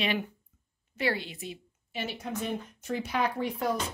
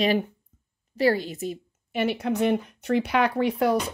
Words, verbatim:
and very easy. And it comes in three pack refills